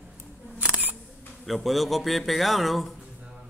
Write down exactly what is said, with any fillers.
¿Lo puedo copiar y pegar o no?